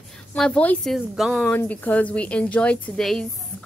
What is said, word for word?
My voice is gone because we enjoyed today's